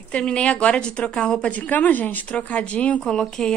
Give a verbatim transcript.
Terminei agora de trocar a roupa de cama, gente. Trocadinho, coloquei